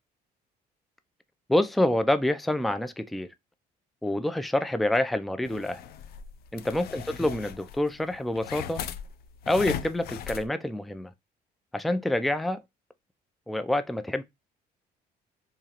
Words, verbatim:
بُص، هو ده بيحصل مع ناس كتير، ووضوح الشرح بيريّح المريض والأهل. أنت ممكن تطلب من الدكتور شرح ببساطة أو يكتب لك الكلمات المهمة عشان تراجعها و وقت ما تحب.